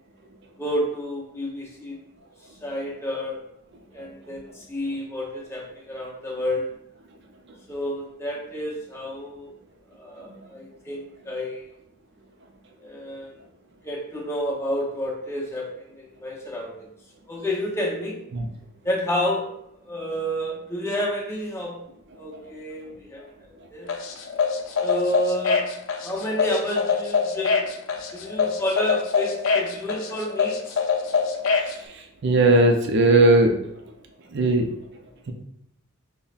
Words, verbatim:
go to B B C site or, and then see what is happening around the world. So that is how uh, I think I uh, get to know about what is happening in my surroundings. Okay, you tell me that how uh, do you have any how? Okay, we have this. So, how many hours do you sleep? Do you follow a fixed schedule for meals? Yes, uh, eh,